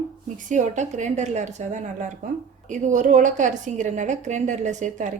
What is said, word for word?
மிக்ஸியோட கிரைண்டரில் அரைச்சா தான் நல்லாயிருக்கும். இது ஒரு உலக்க அரிசிங்கிறனால கிரைண்டரில் சேர்த்து அரைக்க